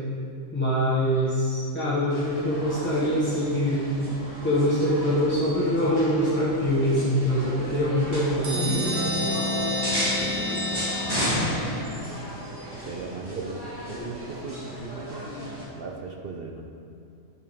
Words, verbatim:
Mas, cara, hoje o que eu gostaria, assim, de ter um computador só para jogar um Starfield, assim, mas eu não quero. Essas coisas,